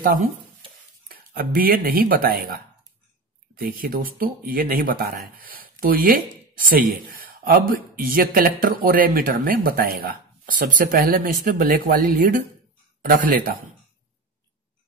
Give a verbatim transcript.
हूं अब भी ये नहीं बताएगा। देखिए दोस्तों ये नहीं बता रहा है तो ये सही है। अब ये कलेक्टर और एमीटर में बताएगा। सबसे पहले मैं इसमें ब्लैक वाली लीड रख लेता हूं।